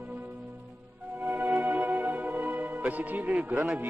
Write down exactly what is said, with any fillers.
Посетили Грановиль.